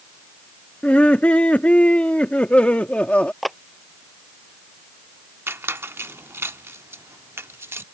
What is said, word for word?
(no speech)